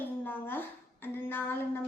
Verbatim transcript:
இருந்தாங்க. அந்த நாலு